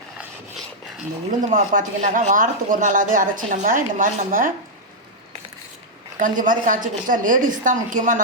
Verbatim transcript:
இந்த உளுந்து மாவு பார்த்திங்கன்னாக்கா வாரத்துக்கு ஒரு நாளாவது அரைச்சி நம்ம இந்த மாதிரி நம்ம கஞ்சி மாதிரி காய்ச்சி குடித்தா லேடிஸ் தான் முக்கியமாக